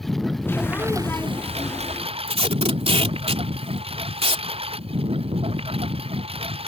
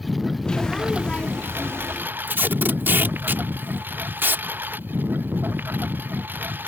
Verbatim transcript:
(no speech)